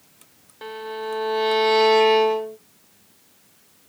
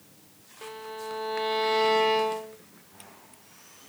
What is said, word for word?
(no speech)